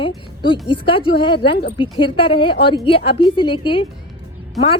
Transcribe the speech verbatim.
तो इसका जो है रंग बिखेरता रहे और ये अभी से लेके मार्च